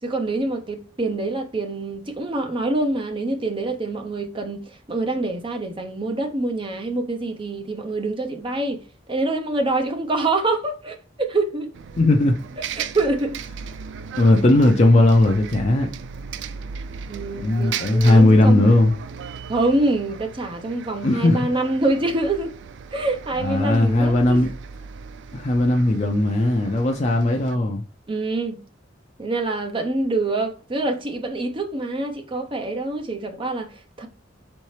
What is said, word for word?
Chứ còn nếu như mà cái tiền đấy là tiền, chị cũng nói, nói luôn mà, nếu như tiền đấy là tiền mọi người cần, mọi người đang để ra để dành mua đất, mua nhà hay mua cái gì thì thì mọi người đừng cho chị vay. Tại đến lúc đấy mọi người đòi chị không có. Mà tính là trong bao lâu rồi sẽ trả? Ừ, hai mươi năm nữa không? Không, ta trả trong vòng hai ba năm thôi chứ. hai mươi à, năm. hai ba năm. hai ba năm thì gần mà, đâu có xa mấy đâu. Ừ. Thế nên là vẫn được, tức là chị vẫn ý thức mà, chị có vẻ đâu, chỉ chẳng qua là th-